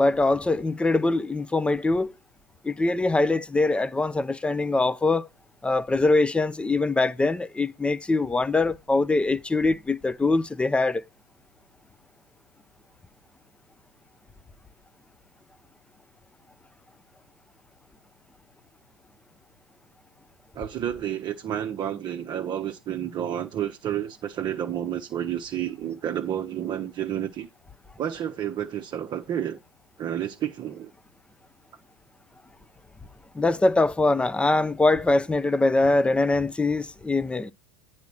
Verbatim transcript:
but also incredible informative. It really highlights their advanced understanding of uh, uh, preservations even back then. It makes you wonder how they achieved it with the tools they had. Absolutely, it's mind-boggling. I've always been drawn to history, especially the moments where you see incredible human genuinity. What's your favorite historical period? Generally speaking, That's the tough one. I'm quite fascinated by the Renaissance in